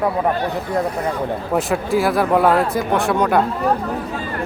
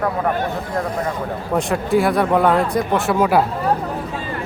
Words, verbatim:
পঁয়ষট্টি হাজার বলা হয়েছে। পশমটা